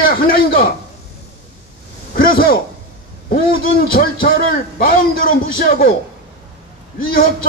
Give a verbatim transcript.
하나인가? 그래서 모든 절차를 마음대로 무시하고 위협적